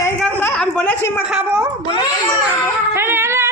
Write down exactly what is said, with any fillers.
আমি বলেছি মাখাবো, বলেছি মাখাবো।